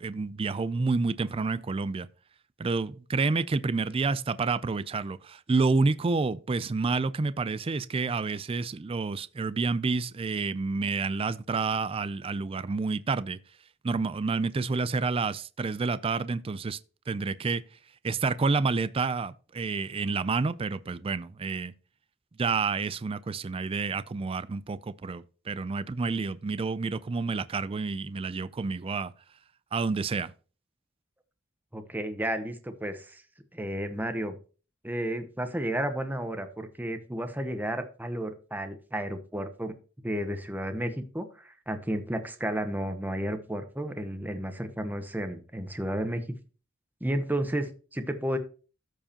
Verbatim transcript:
eh, viajo muy, muy temprano de Colombia. Pero créeme que el primer día está para aprovecharlo. Lo único, pues, malo que me parece es que a veces los Airbnbs eh, me dan la entrada al, al lugar muy tarde. Norma- Normalmente suele ser a las tres de la tarde, entonces tendré que estar con la maleta eh, en la mano, pero pues bueno, eh, ya es una cuestión ahí de acomodarme un poco, pero, pero no hay, no hay lío. Miro, miro cómo me la cargo y, y me la llevo conmigo a, a donde sea. Ok, ya listo, pues eh, Mario, eh, vas a llegar a buena hora porque tú vas a llegar al, or- al aeropuerto de, de Ciudad de México. Aquí en Tlaxcala no, no hay aeropuerto, el, el más cercano es en, en Ciudad de México. Y entonces, sí te puedo